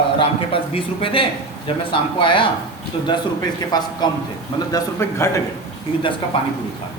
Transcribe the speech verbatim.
राम के पास बीस रुपए थे, जब मैं शाम को आया तो दस रुपए इसके पास कम थे, मतलब दस रुपए घट गए क्योंकि दस का पानी पूरी खा